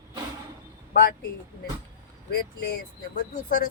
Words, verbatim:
બાટી ને વેટલેસ ને બધું સરસ